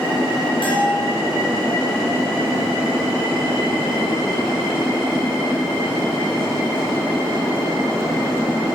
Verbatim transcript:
(no speech)